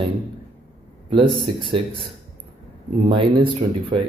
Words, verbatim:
nine plus six x minus twenty-five